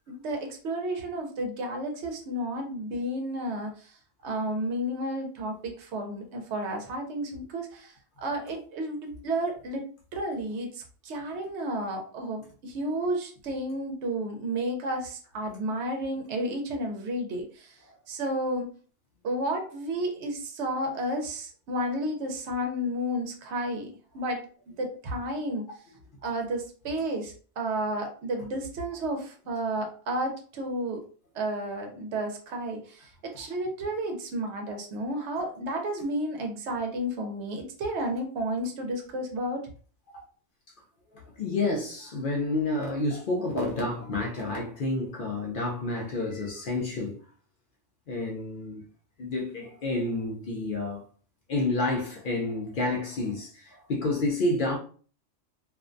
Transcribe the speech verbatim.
The exploration of the galaxy has not been a, a minimal topic for for us. I think so because uh, it, it li- literally it's carrying a, a huge thing to make us admiring e- each and every day. So what we is saw is only the sun, moon, sky, but the time, uh, the space, uh, the distance of uh, Earth to uh, the sky. It's literally it's matters, no? How that has been exciting for me. Is there any points to discuss about? Yes, when uh, you spoke about dark matter, I think uh, dark matter is essential in the in the uh, in life in galaxies because they say dark